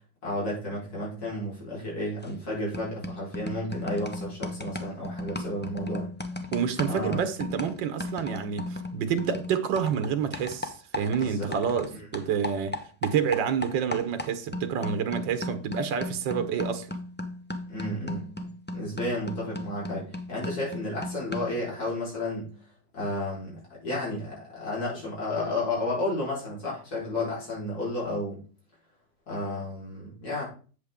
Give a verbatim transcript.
اقعد اكتم اكتم اكتم وفي الاخر ايه انفجر فجأة، فحرفيا ممكن ايوه انسى الشخص مثلا او حاجة بسبب الموضوع. ومش تنفجر اه بس، انت ممكن اصلا يعني بتبدأ تكره من غير ما تحس، فاهمني؟ انت بالظبط. خلاص بت... بتبعد عنه كده من غير ما تحس، بتكره من غير ما تحس، فما بتبقاش عارف السبب ايه اصلا. امم نسبيا متفق معاك عادي. يعني انت شايف ان الاحسن اللي هو ايه احاول مثلا آم، يعني اناقشه او أو- أو اقول له مثلا، صح؟ شايف اللي هو الاحسن ان اقول له او آم، يعني